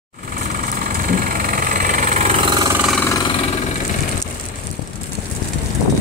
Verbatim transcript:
(no speech)